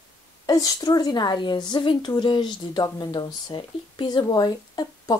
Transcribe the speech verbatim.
As Extraordinárias Aventuras de Dog Mendonça e Pizza Boy Apocalipse.